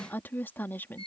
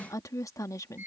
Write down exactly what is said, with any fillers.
utter astonishment.